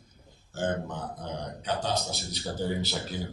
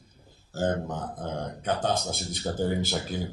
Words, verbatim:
ε, ε, κατάσταση της Κατερίνης εκείνη